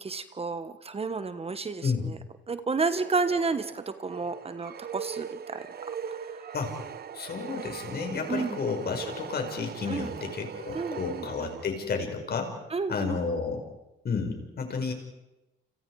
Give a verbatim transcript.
キシコ、食べ物も美味しいでうん。すね。なんか同じ感じなんですか？どこも、あの、タコスみたいな。あ、そうですね。やっぱりうん。こう場所とか地域によっうん。て結構うん。こう変わってきたりとか、あうんうん。の、うん、ほんとに